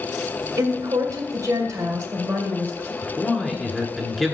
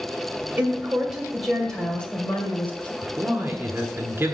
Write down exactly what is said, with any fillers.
in the court of the Gentiles of Barbados. Why it has been given